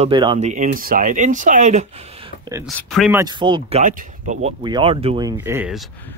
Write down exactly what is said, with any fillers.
little bit on the inside. Inside, it's pretty much full gut, but what we are doing is